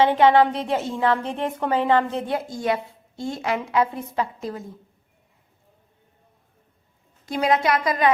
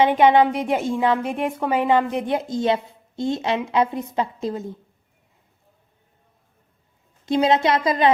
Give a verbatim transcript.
मैंने क्या नाम दे दिया, ई नाम दे दिया, इसको मैंने नाम दे दिया E F, E and F respectively, कि मेरा क्या कर रहा है,